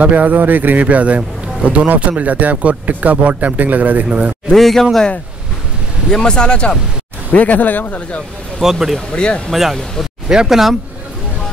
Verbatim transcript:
प्याज और एक क्रीमी प्याज है, तो दोनों ऑप्शन मिल जाते हैं आपको। टिक्का बहुत टेम्पटिंग लग रहा है देखने में। भैया ये क्या मंगाया है? ये मसाला चाप। भैया कैसा लगा मसाला चाप? बहुत बढ़िया, बढ़िया, मजा आ गया। भैया आपका नाम?